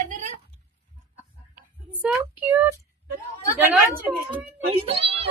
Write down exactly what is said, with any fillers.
So cute.